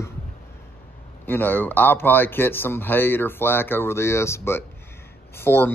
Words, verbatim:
you know, I'll probably catch some hate or flack over this, but for